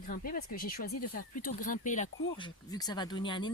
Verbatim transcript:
Grimper parce que j'ai choisi de faire plutôt grimper la courge vu que ça va donner un énorme